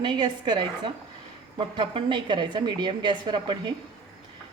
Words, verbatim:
नाही गॅस करायचा, मोठा पण नाही करायचा, मीडियम गॅसवर आपण हे